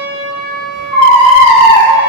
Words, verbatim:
(no speech)